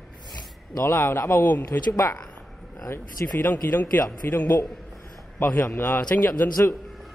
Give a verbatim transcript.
Đó là đã bao gồm thuế trước bạ, đấy, chi phí đăng ký đăng kiểm, phí đường bộ, bảo hiểm uh, trách nhiệm dân sự,